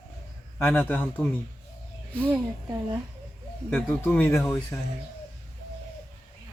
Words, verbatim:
আয়না তো এখন তুমি তুমি দেখো ওই সাহেব